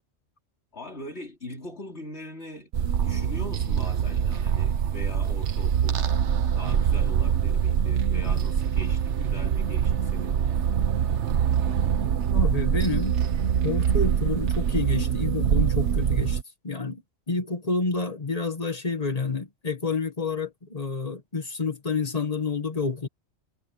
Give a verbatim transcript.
Abi böyle ilkokul günlerini düşünüyor musun bazen yani? Veya ortaokul daha güzel olabilir miydi? Veya nasıl geçti? Güzel mi geçti senin? Abi benim ortaokulum çok iyi geçti. İlkokulum çok kötü geçti. Yani ilkokulumda biraz daha şey böyle hani ekonomik olarak e, üst sınıftan insanların olduğu bir okul.